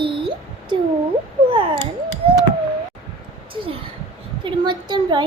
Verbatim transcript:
two, one, go. ఇక్కడ మొత్తం drawing